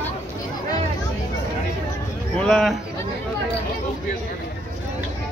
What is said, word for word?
Hola.